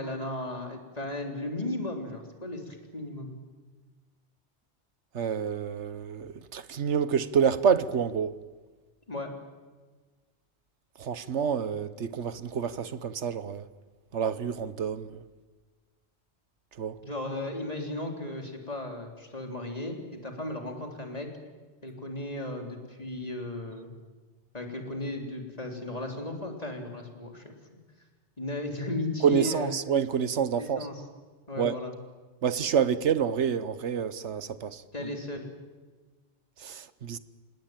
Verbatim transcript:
La- enfin, le minimum, genre, c'est quoi le strict minimum? Euh, le truc minimum que je tolère pas, du coup, en gros. Ouais. Franchement, euh, des convers- une conversation comme ça, genre, euh, dans la rue, random, euh, tu vois. Genre, euh, imaginons que, je sais pas, tu sois marié et ta femme, elle rencontre un mec qu'elle connaît euh, depuis. euh, Enfin, qu'elle connaît. De... Enfin, c'est une relation d'enfant. Enfin, une relation. Oh, je suis un fou. Une, une amitié. euh, Connaissance, ouais, une connaissance d'enfance. Naissance. Ouais, Ouais. voilà. Bah, si je suis avec elle, en vrai, en vrai, euh, ça, ça passe. Qu'elle est seule. Bis-